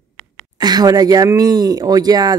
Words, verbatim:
Ahora ya mi olla